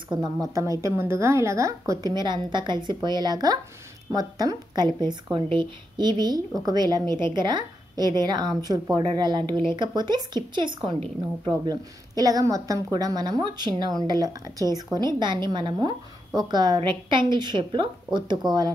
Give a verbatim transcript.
వేసుకుందాం. మొత్తం అయితే ముందుగా ఇలాగా కొత్తిమీర అంతా కలిసిపోయేలాగా మొత్తం కలిపేసుకోండి. ఇవి ఒకవేళ మీ దగ్గర ఏదైనా ఆమ్చూర్ పౌడర్ అలాంటివి లేకపోతే స్కిప్ చేసుకోండి, నో ప్రాబ్లం. ఇలాగ మొత్తం కూడా మనము చిన్న ఉండలు చేసుకొని దాన్ని మనము ఒక రెక్టాంగిల్ షేప్లో ఒత్తుకోవాలి.